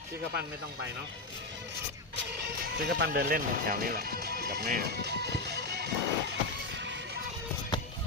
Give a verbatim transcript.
พี่กระปั้นไม่ต้องไปเนาะพี่กระปั้นเดินเล่นแถวนี้แหละกับแม่